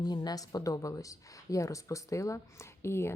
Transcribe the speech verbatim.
Мені не сподобалось. Я розпустила і